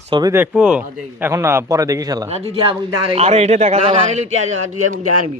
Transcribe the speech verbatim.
ছবি দেখবো এখন না পরে দেখি শালা আরে এটা দেখা যাবে